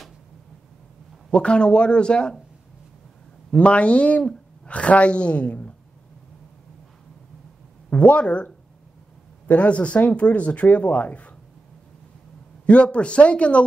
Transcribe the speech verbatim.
What kind of water is that? Mayim Chayim. Water that has the same fruit as the tree of life. You have forsaken the